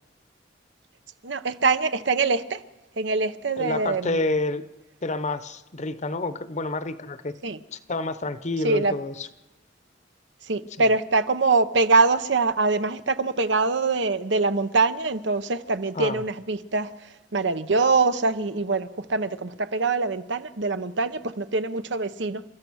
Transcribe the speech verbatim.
No, está en, está en el este, en el este En la de... parte que era más rica, ¿no? O que- bueno, más rica, que Sí, estaba más tranquilo sí, y la- todo eso. sí, pero Sí. está como pegado hacia, además está como pegado de, de la montaña, entonces también tiene Ah, unas vistas maravillosas y, y bueno, justamente como está pegado a la ventana de la montaña, pues no tiene mucho vecino